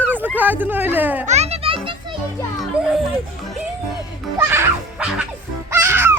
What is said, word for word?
Hızlı kaydın öyle. Anne ben de sayacağım.